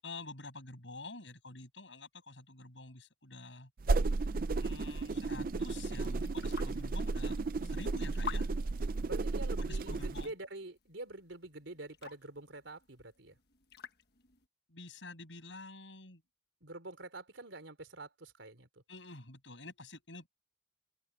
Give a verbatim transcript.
Eee, beberapa gerbong, jadi kalau dihitung anggaplah kalau satu gerbong bisa udah, mmm, seratus ya mungkin kalau udah sepuluh gerbong udah seribu ya, Kak, ya. Berarti dia Kalau udah lebih sepuluh lebih gede gerbong dari dia ber lebih gede daripada gerbong kereta api berarti ya? Bisa dibilang Gerbong kereta api kan nggak nyampe seratus kayaknya tuh. mhm, betul ini pasti ini